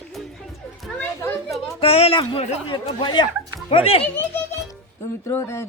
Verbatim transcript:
તો મિત્રો